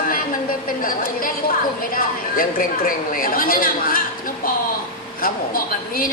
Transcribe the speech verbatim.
แม่มันเป็นแบบว่ายังควบคุมไม่ได้ยังเกรงๆเลยนะเพราะว่าน้องปอครับผมบอกแบบนี้